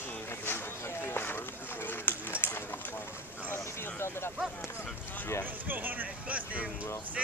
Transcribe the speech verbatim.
Yeah.